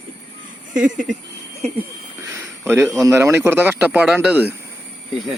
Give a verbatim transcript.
ഒരു ഒന്നര മണിക്കൂറത്തെ കഷ്ടപ്പാടാണ്ടത്.